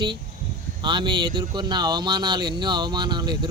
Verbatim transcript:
ఆమె ఎదుర్కొన్న అవమానాలు ఎన్నో అవమానాలు ఎదుర్కొ